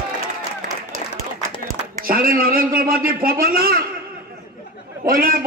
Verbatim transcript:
साढ़े नरेंद्र मोदी पवन